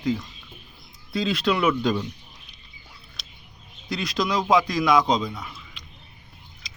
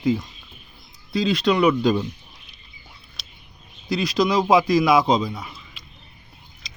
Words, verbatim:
তিরিশ ton load দেবেন, তিরিশ টনেও পাতি না কবে না।